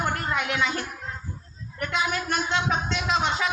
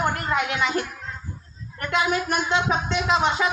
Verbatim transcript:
वडील राहिले नाहीत. रिटायरमेंट नंतर फक्त एका वर्षात